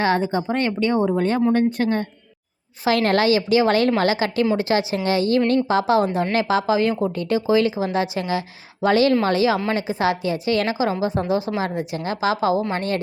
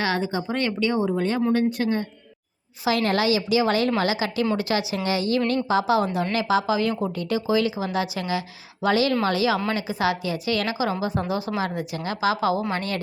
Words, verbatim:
அதுக்கப்புறம் எப்படியோ ஒரு வழியாக முடிஞ்சுங்க. ஃபைனலாக எப்படியோ வளையல் மாலை கட்டி முடிச்சாச்சுங்க. ஈவினிங் பாப்பா வந்தோடனே பாப்பாவையும் கூட்டிகிட்டு கோயிலுக்கு வந்தாச்சுங்க. வளையல் மாலையும் அம்மனுக்கு சாத்தியாச்சு. எனக்கும் ரொம்ப சந்தோஷமாக இருந்துச்சுங்க. பாப்பாவும் மணி அடி